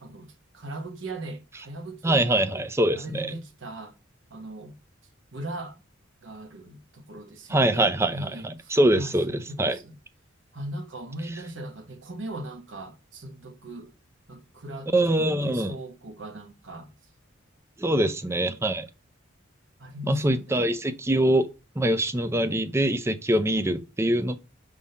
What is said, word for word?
あの、からぶき屋根、かやぶき屋はいはいはい、根の、そうであれでですね。きた、あの、村があるところですよはいはいね。はいはいはい。そうです、はい、そうです。知ってはい。ます。あ、なんか思い出した、なんかね、米をなんか積んどく、蔵、うんうんうん。倉庫がなんか、そうですね。はい。ありままあそういった遺ますよね。跡を、まあ吉野ヶ里で遺跡を見るっていうの